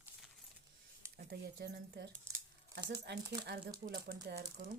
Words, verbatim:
आता याच्यानंतर असंच आणखीन अर्ध फूल आपण तयार करू.